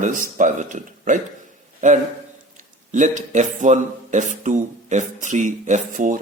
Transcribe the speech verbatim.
is pivoted, right? And let F one, F two, F three, F four